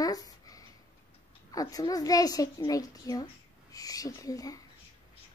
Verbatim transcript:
Atımız L şeklinde gidiyor. Şu şekilde.